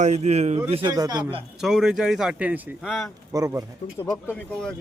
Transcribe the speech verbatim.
दिसत जाते ना चौवेचाळीस अठ्ठ्याऐंशी बरोबर तुमचं बघतो मी कवळा